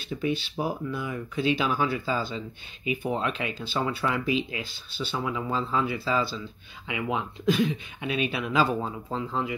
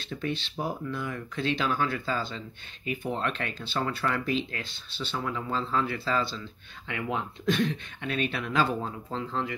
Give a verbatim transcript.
the Beast spot? No, because he done one hundred thousand. He thought, okay, can someone try and beat this? So someone done one hundred thousand and then won. And then he done another one of one hundred